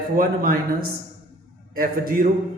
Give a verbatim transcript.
F one minus F zero